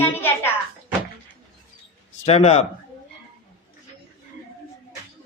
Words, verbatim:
Stand up.